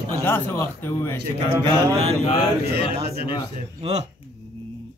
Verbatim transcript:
په داسې وخت ووایي چې کنګال